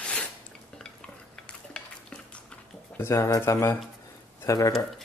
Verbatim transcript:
接下来咱们再来点